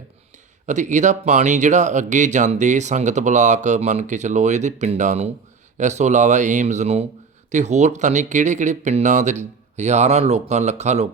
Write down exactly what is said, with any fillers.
ਅਤੇ ਇਹਦਾ ਪਾਣੀ ਜਿਹੜਾ ਅੱਗੇ ਜਾਂਦੇ ਸੰਗਤ ਬਲਾਕ ਮੰਨ ਕੇ ਚੱਲੋ ਇਹਦੇ ਪਿੰਡਾਂ ਨੂੰ, ਇਸ ਤੋਂ ਇਲਾਵਾ ਏਮਜ਼ ਨੂੰ ਅਤੇ ਹੋਰ ਪਤਾ ਨਹੀਂ ਕਿਹੜੇ ਕਿਹੜੇ ਪਿੰਡਾਂ ਦੇ ਹਜ਼ਾਰਾਂ ਲੋਕਾਂ ਲੱਖਾਂ ਲੋਕਾਂ